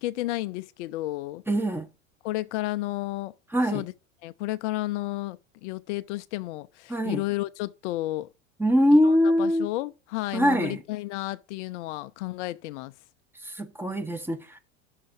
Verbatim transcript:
けてないんですけど、ええ、これからの、はい、そうですね、これからの予定としても、はい。いろいろちょっと、うーいろんな場ん、所、はい、はい。回りたいなっていうのは考えてます。すごいですね。